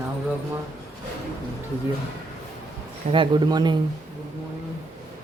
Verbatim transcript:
આ વ્લોગમાં ઉઠી ગયો કાકા. Good morning. Good morning.